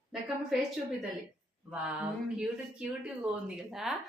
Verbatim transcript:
Lekkamma face చూపి తల్లి. Wow cute cute గా ఉంది కదా.